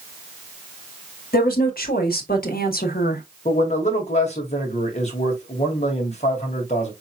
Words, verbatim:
There was no choice but to answer her. But when a little glass of vinegar is worth one million five hundred thousand